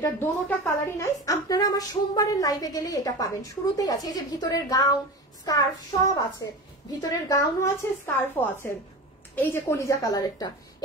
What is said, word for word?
এটা দোনোটা কালারই নাইস। আপনারা আমার সোমবারের লাইভে গেলে এটা পাবেন, শুরুতেই আছে। এই যে ভিতরের গাউন স্কার্ফ সব আছে, ভিতরের গাউনও আছে স্কার্ফও আছে। এই যে কলিজা কালারেরটা